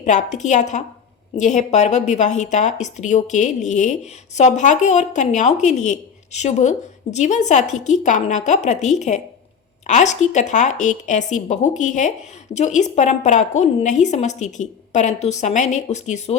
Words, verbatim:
प्राप्त किया था। यह पर्व विवाहिता स्त्रियों के लिए सौभाग्य और कन्याओं के लिए शुभ जीवन साथी की कामना का प्रतीक है। आज की कथा एक ऐसी बहू की है जो इस परंपरा को नहीं समझती थी, परंतु समय ने उसकी सोच